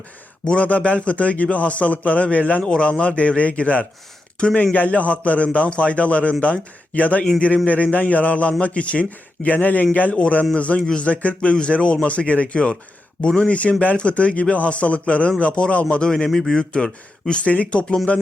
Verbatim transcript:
Burada bel fıtığı gibi hastalıklara verilen oranlar devreye girer. Tüm engelli haklarından, faydalarından ya da indirimlerinden yararlanmak için genel engel oranınızın yüzde kırk ve üzeri olması gerekiyor. Bunun için bel fıtığı gibi hastalıkların rapor almada önemi büyüktür. Üstelik toplumda